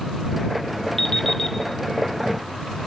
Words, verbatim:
(no speech)